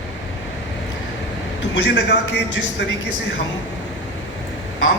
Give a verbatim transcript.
तो मुझे लगा कि जिस तरीके से हम आम